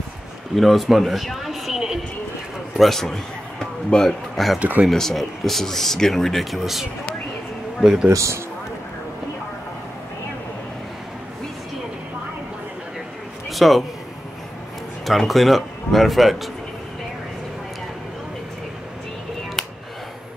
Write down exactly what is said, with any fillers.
You know, it's Monday. Wrestling. But I have to clean this up. This is getting ridiculous. Look at this. So, time to clean up. Matter of fact.